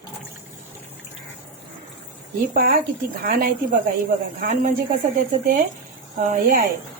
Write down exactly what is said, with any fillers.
ही पहा किती घाण आहे ती बघा. ही बघा घाण म्हणजे कसं त्याचं ते हे आहे